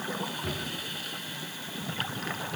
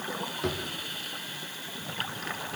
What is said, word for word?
(no speech)